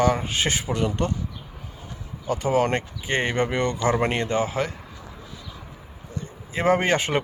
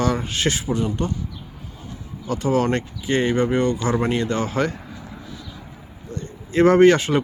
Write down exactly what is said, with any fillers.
আর শেষ পর্যন্ত, অথবা অনেককে এইভাবেও ঘর বানিয়ে দেওয়া হয়। এভাবেই আসলে